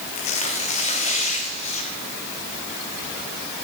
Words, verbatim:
(no speech)